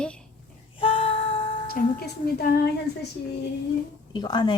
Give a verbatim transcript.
잘 먹겠습니다, 현서씨. 이거 안에